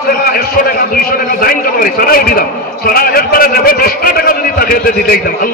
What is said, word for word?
একশো টাকা দুইশো টাকা জাইন জমা সরাই দিলাম, সরা একবারে জবরদস্ত টাকা যদি তাকে দিতে দিতাম।